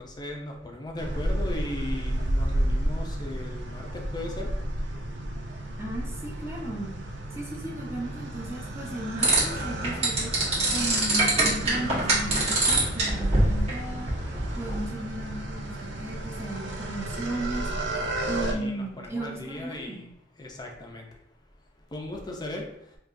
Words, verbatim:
Entonces nos ponemos de acuerdo y nos reunimos el martes, ¿puede ser? Ah, sí, claro. Sí, sí, sí, nos vemos entonces pues el martes. Y nos ponemos al día y exactamente. Con gusto, Seré.